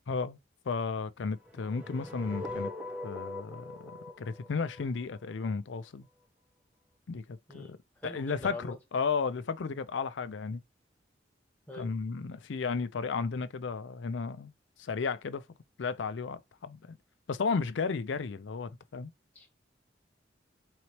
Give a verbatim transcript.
آه، فكانت ممكن مثلًا كانت آآ كانت اتنين وعشرين دقيقة تقريبًا متواصل، دي كانت إمم، ده حلو اللي جدًا عامةً. فاكره آه، اللي فاكره دي كانت أعلى حاجة يعني. أيوه. كان في يعني طريق عندنا كده هنا سريع كده، فكنت طلعت عليه وقعدت حبة يعني، بس طبعًا مش جري، جري اللي هو أنت فاهم؟